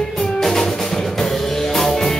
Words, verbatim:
(no speech)